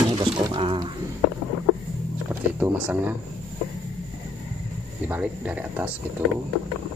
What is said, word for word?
Ini bosku, ah, seperti itu masangnya, dibalik dari atas gitu.